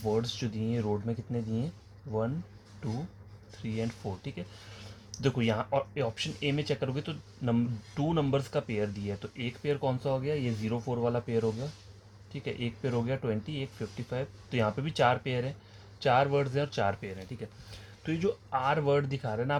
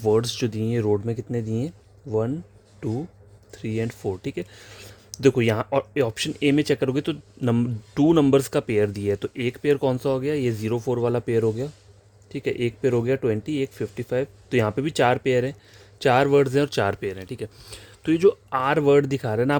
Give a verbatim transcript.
Words जो दिए हैं रोड में कितने दिए हैं, one two three and four, ठीक है। देखो यहाँ और ऑप्शन ए में चेक करोगे तो नंबर टू नंबर्स का पेयर दिया है, तो एक पेयर कौन सा हो गया, ये जीरो फोर वाला पेयर हो गया, ठीक है। एक पेयर हो गया ट्वेंटी, एक फिफ्टी फाइव, तो यहाँ पे भी चार पेयर हैं, चार वर्ड्स हैं और चार पेयर हैं, ठीक है। तो ये जो आर वर्ड दिखा रहा है ना, आप